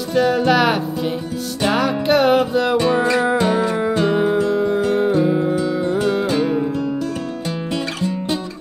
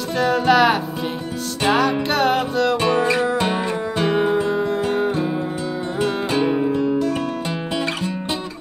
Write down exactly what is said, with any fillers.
the laughing stock of the world.